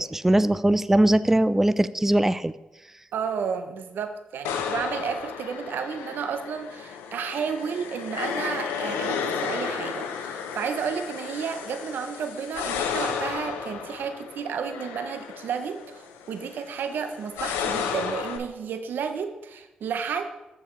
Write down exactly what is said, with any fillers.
مش مناسبة خالص، لا مذاكرة ولا تركيز ولا أي حاجة. اه بالظبط، يعني كنت بعمل effort جامد قوي ان انا اصلا احاول ان انا آه، اركز في اي حاجه. فعايزه اقول لك ان هي جت من عند ربنا، ان احنا وقتها كان في حاجات كتير قوي من المنهج اتلغت، ودي كانت حاجه في مصلحتي جدا، لان هي اتلغت لحد